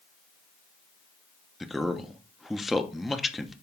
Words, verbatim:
The girl, who felt much confusion,